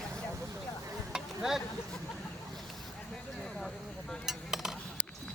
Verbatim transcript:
Next.